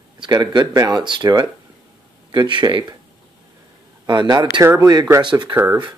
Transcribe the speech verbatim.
It's got a good balance to it, good shape. Uh, not a terribly aggressive curve.